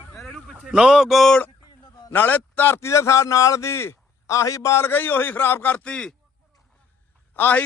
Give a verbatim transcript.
ਨੋ ਗੋਲ ਨਾਲੇ ਧਰਤੀ ਦੇ ਨਾਲ ਦੀ ਆਹੀ ਬਾਲ ਗਈ ਉਹੀ ਖਰਾਬ ਕਰਤੀ ਆਹੀ